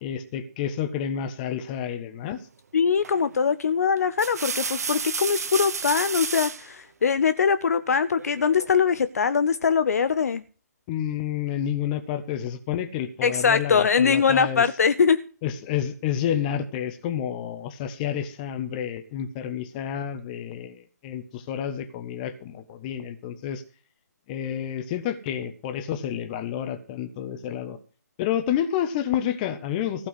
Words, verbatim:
este, queso, crema, salsa y demás. Sí, como todo aquí en Guadalajara, porque pues, ¿por qué comes puro pan? O sea, eh, neta era puro pan, porque ¿dónde está lo vegetal? ¿Dónde está lo verde? Mm, en ninguna parte. Se supone que el poder de la Exacto, en ninguna guacamota es, parte. es, es, es llenarte, es como saciar esa hambre enfermiza de, en tus horas de comida como Godín. Entonces, eh, siento que por eso se le valora tanto de ese lado. Pero también puede ser muy rica. A mí me gusta